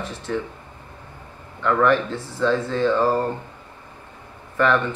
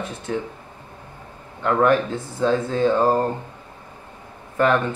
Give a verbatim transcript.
Just tip. Alright, this is Isaiah um, five and